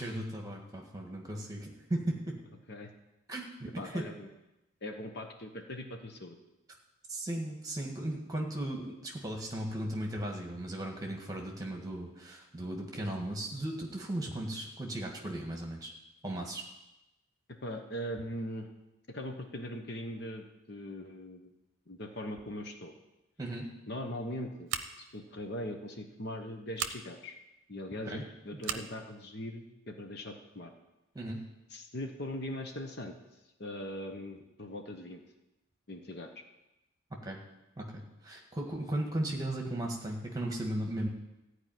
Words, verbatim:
Eu do tabaco para fora, não consigo. Ok. Epá, é, é bom para a tua carteira e para a tua saúde. Sim, sim. Enquanto. Desculpa, lá, isto é uma pergunta muito evasiva, mas agora um bocadinho fora do tema do, do, do pequeno almoço. Tu, tu, tu fumas quantos, quantos cigarros por dia, mais ou menos? Ou maços? Epá, hum, acaba por depender um bocadinho de, de- da forma como eu estou. Uhum. Normalmente, se tudo correr bem, eu consigo fumar dez cigarros. E aliás, eu Ok. eu estou a tentar reduzir, que é para deixar de fumar. Uhum. Se for um dia mais estressante, hum, por volta de vinte vinte cigarros. Ok, ok. Qu- qu- quant- Quantos cigarros é que um maço tem? É que eu não percebo mesmo. mesmo.